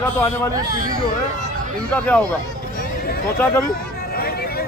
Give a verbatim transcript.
तो आने वाली पीढ़ी जो है इनका क्या होगा, सोचा कभी?